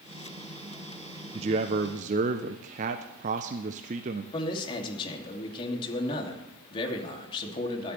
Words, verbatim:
Did you ever observe a cat crossing the street on the... From this antechamber, we came into another, very large, supported by